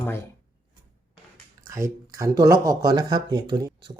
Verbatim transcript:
ใหม่ไขขันตัวล็อกออกก่อนนะครับเนี่ยตัวนี้